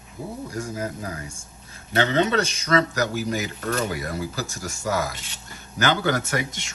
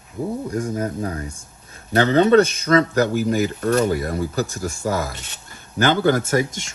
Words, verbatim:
Ooh, isn't that nice? Now remember the shrimp that we made earlier and we put to the side. Now we're going to take the shrimp.